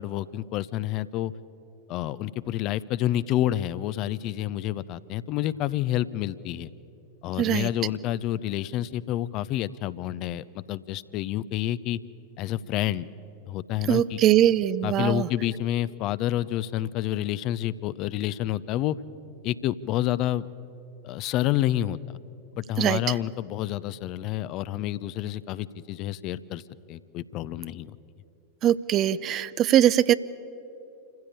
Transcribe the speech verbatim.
Working person हैं तो अ, उनकी पूरी लाइफ का जो निचोड़ है वो सारी चीज़ें मुझे बताते हैं, तो मुझे काफ़ी हेल्प मिलती है। और मेरा जो राइट। उनका जो रिलेशनशिप है वो काफ़ी अच्छा बॉन्ड है। मतलब जस्ट यूँ कहिए कि एज़ अ फ्रेंड होता है ना कि ओके, काफ़ी लोगों वॉव! के बीच में फादर और जो सन का जो रिलेशनशिप हो रिलेशन होता है वो एक बहुत ज़्यादा अ, सरल नहीं होता। बट हमारा राइट। उनका बहुत ज़्यादा सरल है और हम एक-दूसरे से काफ़ी चीज़ें जो है शेयर कर सकते हैं, कोई प्रॉब्लम नहीं होती है। ओके, तो फिर जैसे कहते